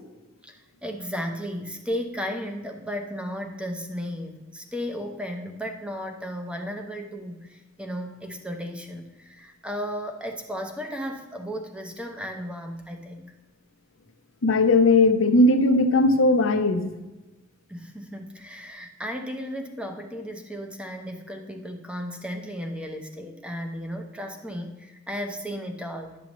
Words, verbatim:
Exactly. Stay kind, but not this naive. Stay open, but not uh, vulnerable to, you know, exploitation. Uh, it's possible to have both wisdom and warmth, I think. By the way, when did you become so wise? I deal with property disputes and difficult people constantly in real estate, and you know, trust me, I have seen it all.